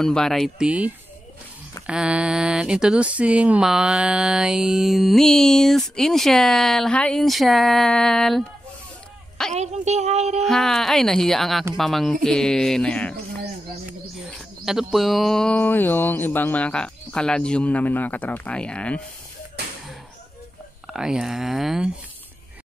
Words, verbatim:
variety. And introducing my niece Inshel. Hi Inshel. Hi Rumpi, hi Re. Hi, ay nahiya ang aking pamangkin. Ayan. Ito po yung ibang mga kaladium namin mga katropa. Ayan. Ayan.